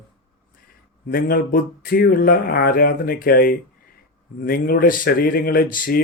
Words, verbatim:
നിങ്ങൾ ബുദ്ധിയുള്ള ആരാധനയ്ക്കായി നിങ്ങളുടെ ശരീരങ്ങളെ ജീ